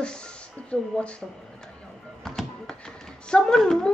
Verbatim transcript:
the what's the word? I don't know. Someone more.